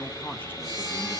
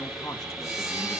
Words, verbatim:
unconsciousness